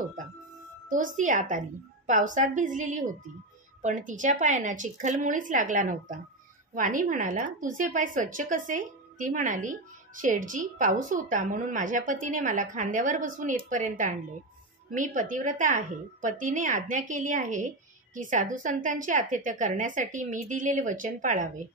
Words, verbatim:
होता. तोच ती आत आली. पावसात भिजलेली होती, पण तिच्या पायांना चिखल मुळीच लागला नव्हता. वाणी म्हणाला, तुझे पाय स्वच्छ कसे? ती म्हणाली, शेठजी, पाऊस होता म्हणून माझ्या पतीने मला खांद्यावर बसून येतपर्यंत आणले. मी पतिव्रता आहे. पतीने आज्ञा केली आहे की साधू संतांची आतिथ्य करण्यासाठी मी दिलेले वचन पाळावे.